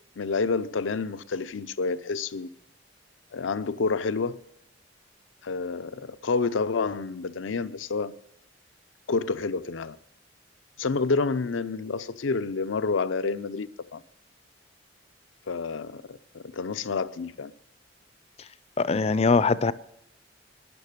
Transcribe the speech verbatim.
من اللعيبة الطليان المختلفين شوية، تحسه عنده كورة حلوة، آه، قوي طبعا بدنيا، بس هو كورته حلوة في الملعب. سام خضيرة من من الأساطير اللي مروا على ريال مدريد طبعا، فكان نص ملعب تقيل فعلا. آه، يعني اه حتى